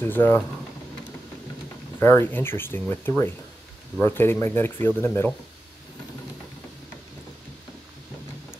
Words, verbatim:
This is uh, very interesting with three. The rotating magnetic field in the middle.